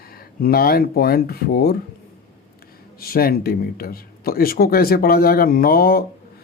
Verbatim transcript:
Nine point four centimetre. तो इसको कैसे पढ़ा जाएगा, नौ